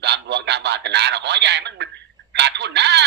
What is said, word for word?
ตามดวงตามวาสนาเราขอใหญ่มันขาดทุนนะ